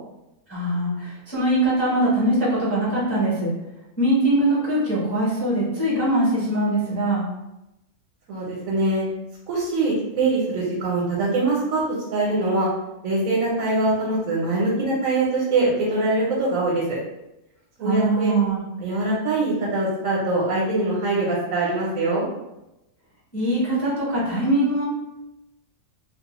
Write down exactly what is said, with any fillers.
ああ、その言い方はまだ試したことがなかったんです。ミーティングの空気を壊しそうでつい我慢してしまうんですが、そうですね。少し整理する時間をいただけますかと伝えるのは、冷静な対話を保つ前向きな対応として受け取られることが多いです。そうやってああ、柔らかい言い方を使うと相手にも配慮が伝わりますよ。言い方とかタイミングも